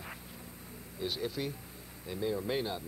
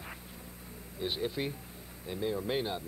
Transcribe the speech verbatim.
is iffy. They may or may not